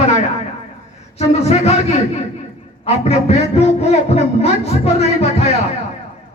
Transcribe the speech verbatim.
बनाया। चंद्रशेखर जी अपने बेटों को अपने मंच पर नहीं बैठाया,